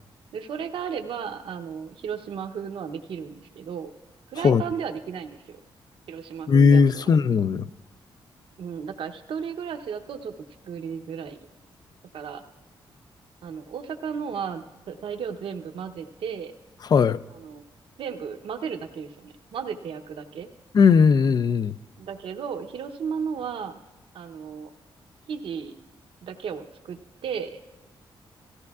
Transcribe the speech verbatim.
でそれがあればあの広島風のはできるんですけど、フライパンではできないんですよ、広島風ええー、そうなんや。うん、だから一人暮らしだとちょっと作りづらい。だからあの大阪のは材料全部混ぜて、はい。あの全部混ぜるだけですね。混ぜて焼くだけ。うんうんうんうん。だけど広島のはあの生地だけを作って